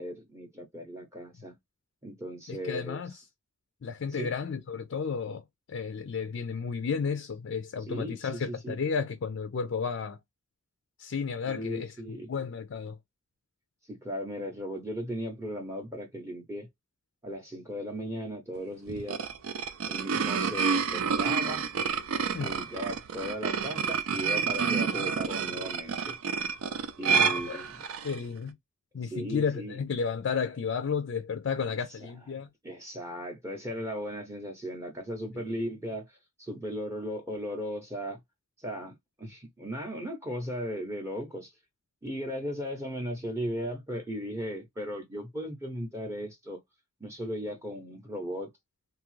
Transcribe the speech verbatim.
ni trapear la casa. Es que Entonces, además la gente sí, grande, sobre todo, eh, le le viene muy bien eso, es sí, automatizar sí, sí, ciertas sí. tareas que cuando el cuerpo va sin ni hablar, que Sí, es un sí. buen mercado. Sí, claro, mira, el robot yo lo tenía programado para que limpie a las cinco de la mañana todos los días. Él mismo se, se paraba, limpiaba toda la casa y iba para arriba de carga nuevamente. Y Qué lindo. Ni sí, siquiera te tenés sí, que levantar a activarlo, te despertás con la casa limpia. exacto, exacto. Esa era la buena sensación. La casa súper limpia, súper oloro- olorosa. O sea, una, una cosa de, de locos. Y gracias a eso me nació la idea pe- y dije, pero yo puedo implementar esto no solo ya con un robot.